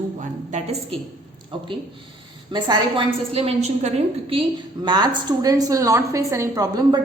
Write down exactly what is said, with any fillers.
One, that is के. Okay, मैं सारे पॉइंट्स इसलिए मेंशन कर रही हूँ क्योंकि math students will not face any problem, but